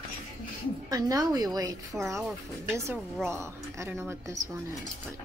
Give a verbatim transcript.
And now we wait for our food. These are raw. I don't know what this one is, but